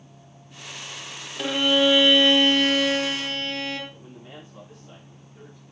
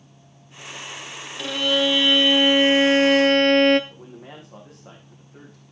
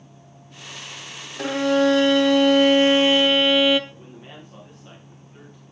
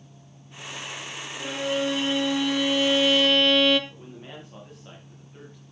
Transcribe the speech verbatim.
When the man saw this sight for the third time,